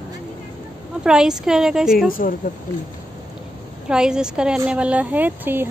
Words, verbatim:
Price क्या रहेगा इसका? तीन सौ रुपये। प्राइस इसका रहने वाला है थ्री